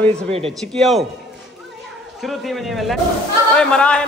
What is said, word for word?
speed छिकी आओ शुरू थी वञे ओए मरा है